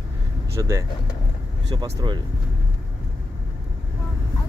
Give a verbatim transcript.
ЖД. Все построили.